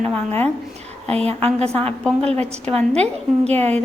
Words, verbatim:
பண்ணுவாங்க. அங்கே சா பொங்கல் வச்சுட்டு வந்து இங்கே இது